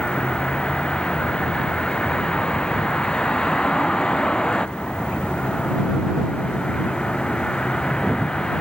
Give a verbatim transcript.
(no speech)